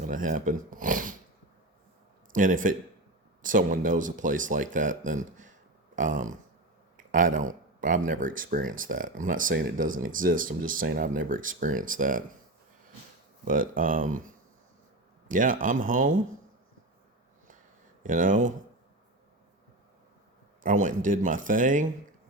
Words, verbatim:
going to happen. And if it someone knows a place like that, then um, I don't. I've never experienced that. I'm not saying it doesn't exist. I'm just saying I've never experienced that. But um, yeah, I'm home. You know, I went and did my thing.